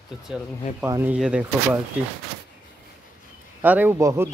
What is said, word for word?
तो चल रहे हैं पानी, ये देखो बाल्टी। अरे वो बहुत